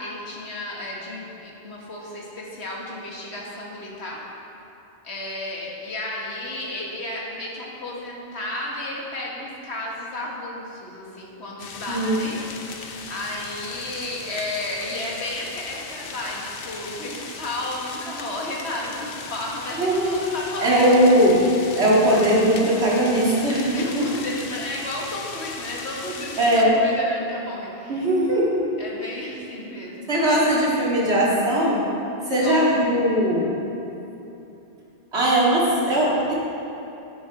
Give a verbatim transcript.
Ele tinha é, de, uma força especial de investigação militar. É, e aí ele é meio que aposentado e ele pega uns casos avulsos, assim, quando sai. Aí é, e é bem essa vibe, tipo, o principal nunca morre, nada, não morre, mas ele não tá morrendo. É o, é o poder do protagonista. É igual o Tom Cruise, né? Todo mundo é. Nunca morre. É bem assim mesmo. Você gosta de filme de ação? Você já viu? Ah, eu não sei.